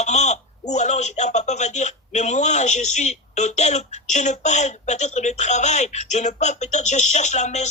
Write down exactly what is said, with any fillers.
maman, ou alors un papa va dire, mais moi, je suis d'hôtel, je ne parle peut-être de travail, je ne parle peut-être, je cherche la maison.